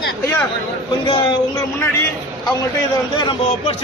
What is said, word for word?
ஐயா உங்க உங்க முன்னாடி அவங்கள்ட்ட இதை வந்து நம்ம ஒப்படைச்சு